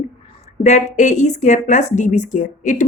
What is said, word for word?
that A E square plus D B square. It